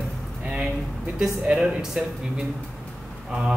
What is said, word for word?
and with this error itself we will uh,